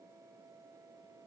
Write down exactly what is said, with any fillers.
(no speech)